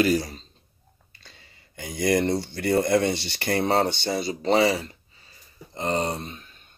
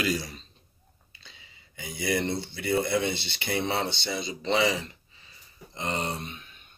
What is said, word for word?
video. And yeah, new video evidence just came out of Sandra Bland. Um,